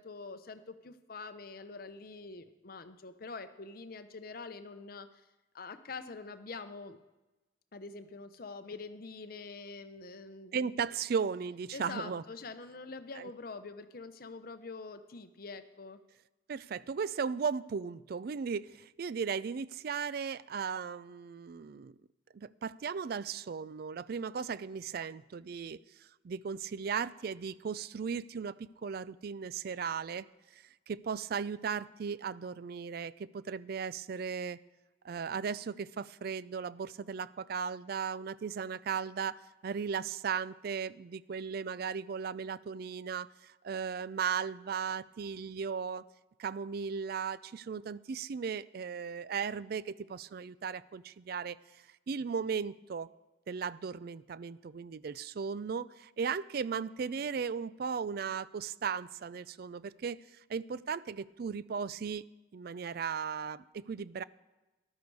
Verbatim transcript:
to sento più fame e allora lì mangio. Però ecco, in linea generale non a a casa non abbiamo, ad esempio, non so, merendine, mhmm Tentazioni diciamo. esatto, cioè non non le abbiamo Okay. proprio, perché non siamo proprio tipi, ecco. Perfetto, questo è un buon punto. Quindi io direi di iniziare a mhmm, p partiamo dal sonno. La prima cosa che mi sento di di consigliarti è di costruirti una piccola routine serale che possa aiutarti a dormire, che potrebbe essere, uhm, adesso che fa freddo, la borsa dell'acqua calda, una tisana calda rilassante di quelle magari con la melatonina, uhm, malva, tiglio, camomilla. Ci sono tantissime, ehm, erbe che ti possono aiutare a conciliare il momento dell'addormentamento, quindi del sonno, e anche mantenere un po' una costanza nel sonno, perché è importante che tu riposi in maniera equilibra